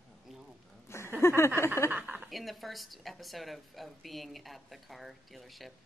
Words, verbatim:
No. In the first episode of, of being at the car dealership,